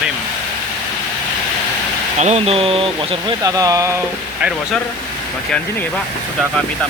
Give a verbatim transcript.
rim. Lalu untuk washer fluid atau air washer bagian sini ya Pak, sudah kami tambah